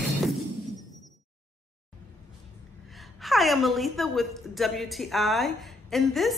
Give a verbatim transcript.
Hi, I'm Aletha with W T I, and this